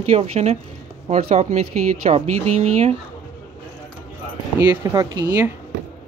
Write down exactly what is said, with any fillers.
की ऑप्शन है और साथ में इसकी ये चाबी दी हुई है, ये इसके साथ की है